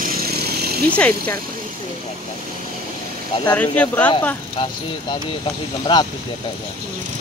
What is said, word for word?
Bisa itu cara itu. Tarifnya berapa? Kasih tadi kasih enam ratus dia kayaknya. Hmm.